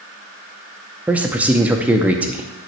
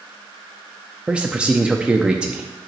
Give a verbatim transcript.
First, the proceedings were pure Greek to me.